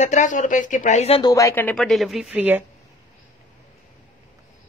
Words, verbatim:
सत्रह सौ रुपए इसके प्राइस हैं। दो बाय करने पर डिलीवरी फ्री है।